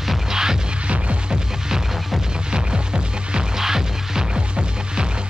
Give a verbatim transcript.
(no speech)